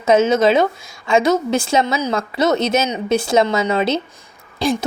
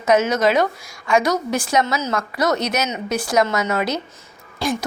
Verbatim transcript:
ಕಲ್ಲುಗಳು ಅದು ಬಿಸ್ಲಮ್ಮನ ಮಕ್ಕಳು. ಇದೇ ಬಿಸ್ಲಮ್ಮ ನೋಡಿ.